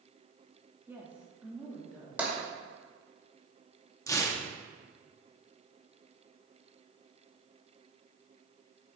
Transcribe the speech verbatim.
Yes, I know it does.